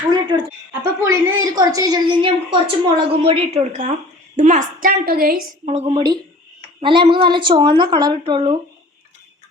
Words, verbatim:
പുളി ഇട്ട് കൊടുത്തു. അപ്പോൾ പുളിന് ഇതിൽ കുറച്ച് വെച്ചിട്ട് കഴിഞ്ഞാൽ നമുക്ക് കുറച്ച് മുളകും പൊടി ഇട്ട് കൊടുക്കാം. ഇത് മസ്റ്റാണ് കേട്ടോ ഗൈസ്, മുളകും പൊടി. നല്ല നമുക്ക് നല്ല ചുവന്ന കളർ ഇട്ടുള്ളൂ.